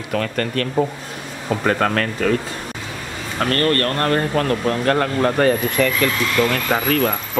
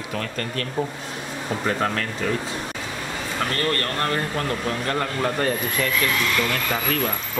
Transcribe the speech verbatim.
Esto está en tiempo completamente, ¿viste? Amigo, ya una vez cuando pongas la culata ya tú sabes que el pistón está arriba.